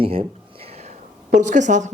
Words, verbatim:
हैं, पर उसके साथ